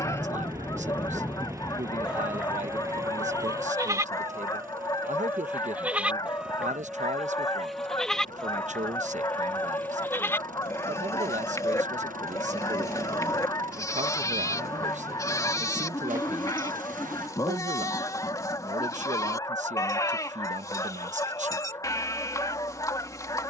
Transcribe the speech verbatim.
That's loud, said Lucy, moving the pile of writing and Miss Brooks' came to the table. I hope you'll forgive me for moving. Matters try us with wrong, and for my children's sake I am going to set forth. But nevertheless Grace was a pretty, simple-looking woman, and clung to her aunt closely, and seemed to like being taught. More in her love, nor did she allow concealment to feed on her damask cheek.